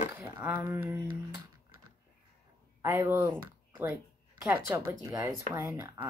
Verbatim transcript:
um, I will like catch up with you guys when um.